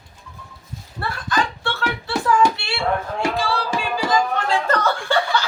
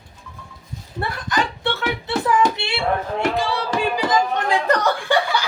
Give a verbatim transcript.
Naka-add to cart to sa akin. Ikaw ang bibilang ko nito.